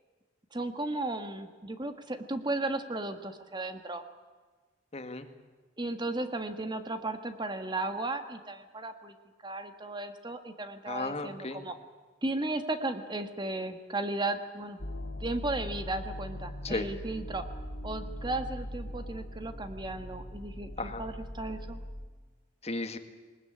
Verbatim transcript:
Son como, yo creo que se tú puedes ver los productos hacia adentro. Ujú. Y entonces también tiene otra parte para el agua y también para purificar y todo esto, y también te va Ah, diciendo okey. como tiene esta cal este, calidad, bueno, tiempo de vida, haz de cuenta, Sí. el filtro, o cada cierto tiempo tienes que irlo cambiando, y dije: "Qué Ajá. padre está eso". Sí, sí.